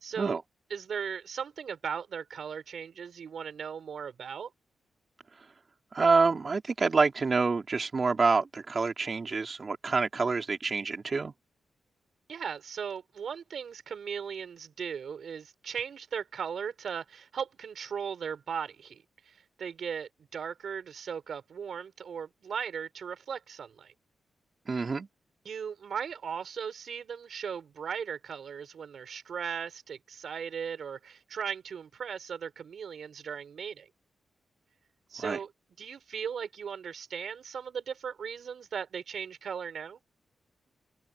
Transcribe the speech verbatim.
So, Oh. is there something about their color changes you want to know more about? Um, I think I'd like to know just more about their color changes and what kind of colors they change into. Yeah, so one things chameleons do is change their color to help control their body heat. They get darker to soak up warmth or lighter to reflect sunlight. Mm-hmm. You might also see them show brighter colors when they're stressed, excited, or trying to impress other chameleons during mating. Right. So, do you feel like you understand some of the different reasons that they change color now?